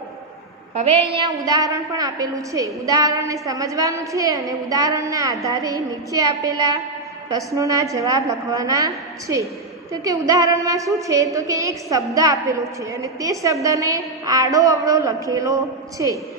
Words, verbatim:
હવે અહીંયા ઉદાહરણ પણ આપેલું છે, ઉદાહરણને સમજવાનું છે અને ઉદાહરણના આધારે નીચે આપેલા પ્રશ્નોના જવાબ લખવાના છે। તો કે ઉદાહરણમાં શું છે તો કે એક શબ્દ આપેલો છે અને તે શબ્દને આડો અવળો લખેલો છે।